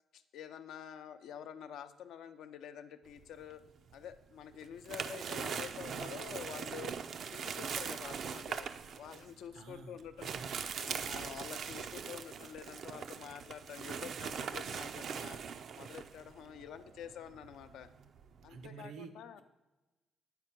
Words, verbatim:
ఏదన్నా ఎవరన్నా రాస్తున్నారనుకోండి, లేదంటే టీచర్ అదే మనకి ఇన్విజిలేటర్ వాళ్ళని చూసుకుంటూ ఉండటం, వాళ్ళని చూసుకుంటూ ఉండటం, లేదంటే వాళ్ళతో మాట్లాడటం, మొదలెట్టడం ఇలాంటివి చేసేవాడిని అనమాట. అంటే మరి అంతేకాకుండా